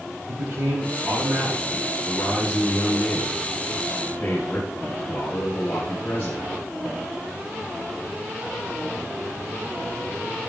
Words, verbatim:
It became automatic to rise in the young age, favorite of father of the lucky president.